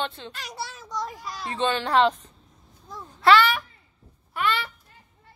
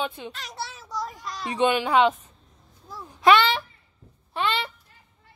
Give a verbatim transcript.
to? I'm gonna go to the house. You going in the house? No. Huh? Huh?